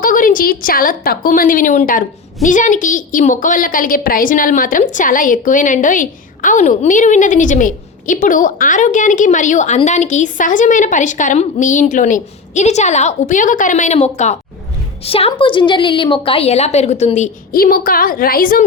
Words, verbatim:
మొక్క గురించి చాలా తక్కువ మంది విని ఉంటారు. నిజానికి ఈ మొక్క వల్ల కలిగే ప్రయోజనాలు మాత్రం చాలా ఎక్కువేనండోయ్. అవును, మీరు విన్నది నిజమే. ఇప్పుడు ఆరోగ్యానికి మరియు అందానికి సహజమైన పరిష్కారం మీ ఇంట్లోనే. ఇది చాలా ఉపయోగకరమైన మొక్క. షాంపూ జింజర్ లిల్లీ మొక్క ఎలా పెరుగుతుంది? ఈ మొక్క రైజోమ్